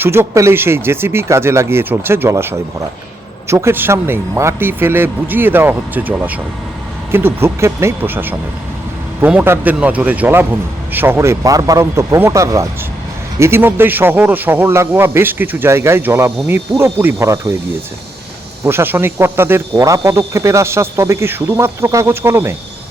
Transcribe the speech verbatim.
সুযোগ পেলেই সেই জেসিবি কাজে লাগিয়ে চলছে জলাশয় ভরাট। চোখের সামনেই মাটি ফেলে বুঝিয়ে দেওয়া হচ্ছে জলাশয়, কিন্তু ভ্রুক্ষেপ নেই প্রশাসনের। প্রমোটারদের নজরে জলাভূমি, শহরে বারবারন্ত প্রমোটার রাজ। ইতিমধ্যেই শহর ও শহর লাগোয়া বেশ কিছু জায়গায় জলাভূমি পুরোপুরি ভরাট হয়ে গিয়েছে। প্রশাসনিক কর্তাদের কড়া পদক্ষেপের আশ্বাস তবে কি শুধুমাত্র কাগজ কলমে?